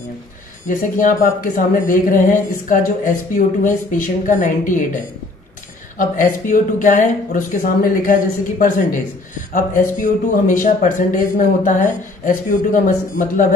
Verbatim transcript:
जैसे कि आप आपके सामने देख रहे हैं, इसका जो एस पी ओ टू है इस पेशेंट का अट्ठानवे है। अब एस पी ओ टू क्या है और उसके सामने लिखा है जैसे कि परसेंटेज। अब एस पी ओ टू हमेशा परसेंटेज में होता है। एस पी ओ टू का मतलब